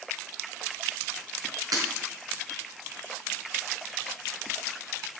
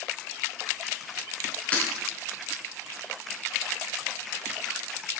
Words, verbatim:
(no speech)